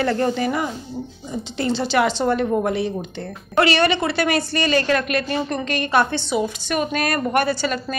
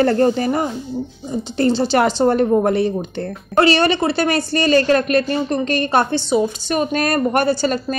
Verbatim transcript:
लगे होते हैं ना तीन सौ चार सौ वाले, वो वाले ये कुर्ते हैं। और ये वाले कुर्ते मैं इसलिए लेकर रख लेती हूँ क्योंकि ये काफ़ी सॉफ्ट से होते हैं, बहुत अच्छे लगते हैं।